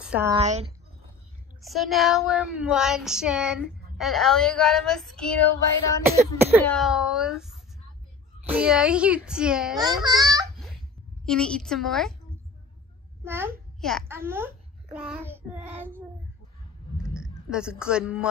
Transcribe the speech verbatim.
outside. So now we're munching, and Elliot got a mosquito bite on his nose. Yeah, you did. Mama. You need to eat some more? Mom? Yeah. That's a good munch.